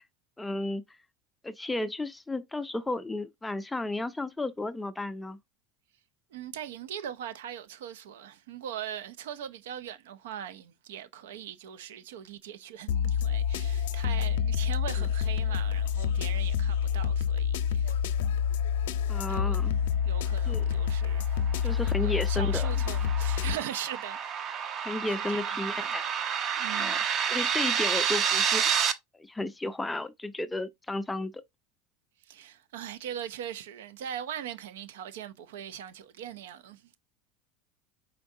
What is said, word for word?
嗯，而且就是到时候你晚上你要上厕所怎么办呢？嗯，在营地的话，它有厕所。如果厕所比较远的话，也可以就是就地解决，因为太天会很黑嘛，然后别人也看不到，所以啊，有可能是就是就是很野生的，小树丛。是的，很野生的体验感。嗯，所以这一点我就不是很喜欢啊，我就觉得脏脏的。哎，这个确实在外面肯定条件不会像酒店那样